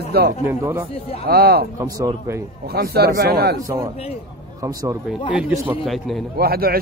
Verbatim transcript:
اثنين دولار اه خمسة وأربعين وخمسة وأربعين ألف خمسة وأربعين. ايه القسمه بتاعتنا هنا؟ واحد وعشرين.